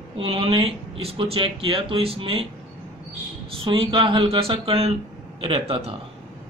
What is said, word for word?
उन्होंने इसको चेक किया तो इसमें सुई का हल्का सा कण रहता था।